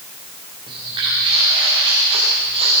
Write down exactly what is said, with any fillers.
(no speech)